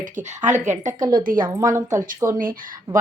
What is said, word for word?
బయటికి వాళ్ళ గంటక్కల్లోది అవమానం తలుచుకొని